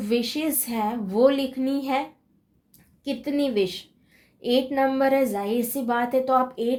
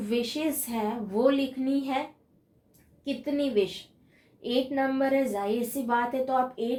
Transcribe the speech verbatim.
Wishes है वो लिखनी है। कितनी विश, एट नंबर है, जाहिर सी बात है तो आप एट